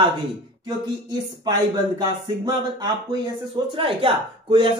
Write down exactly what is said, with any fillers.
आ गई, क्योंकि इस पाई बंद का सिग्मा बंद, आप कोई ऐसे सोच रहा है क्या, कोई ऐसा